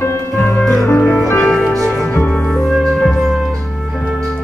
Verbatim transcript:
(no speech)